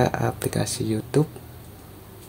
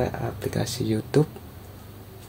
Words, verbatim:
aplikasi YouTube